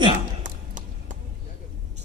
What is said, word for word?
Ja.